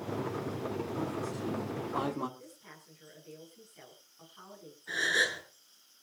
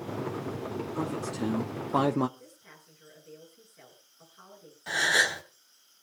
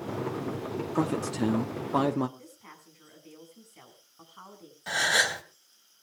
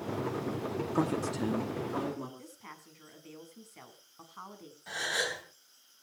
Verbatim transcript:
Prophetstown, five miles. This passenger avails himself of holiday.